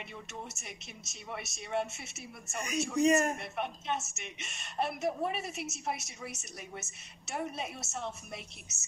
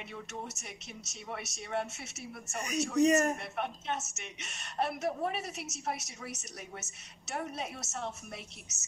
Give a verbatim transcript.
your daughter, Kimchi, what is she, around fifteen months old, joins yeah. you. They're fantastic. Um, but one of the things you posted recently was, don't let yourself make excuses.